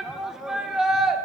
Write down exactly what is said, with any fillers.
(no speech)